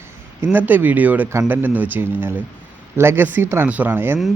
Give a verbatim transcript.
ഇന്നത്തെ വീഡിയോയുടെ കണ്ടൻറ് എന്ന് വെച്ച് കഴിഞ്ഞാൽ ലെഗസി ട്രാൻസ്ഫറാണ്.